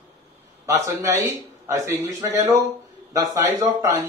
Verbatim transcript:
बात समझ में आई? ऐसे इंग्लिश में कह लो, द साइज ऑफ ट्रांजिशन